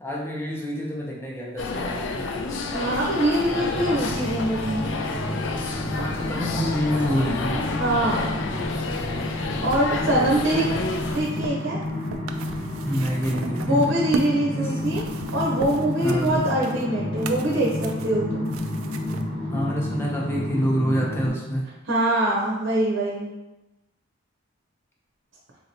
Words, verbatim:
आज भी रिलीज हुई थी तो मैं देखने गया था। हाँ और सनम देख देखी है क्या? वो भी री रिलीज हुई थी और वो मूवी भी बहुत अल्टीमेट है, वो भी देख सकते हो तुम। हाँ मैंने सुना है काफी कि लोग रो जाते हैं उसमें। हाँ वही वही